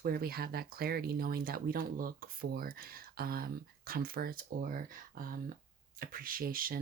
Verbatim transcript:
where we have that clarity, knowing that we don't look for um, comfort or um, appreciation